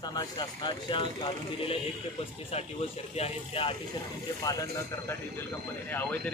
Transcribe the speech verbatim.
शासनाच्या घालून दिलेल्या एक ते पस्तीस अटी व शर्ती आहेत त्या अटी शर्तींचे पालन न करता डिझेल कंपनीने अवैध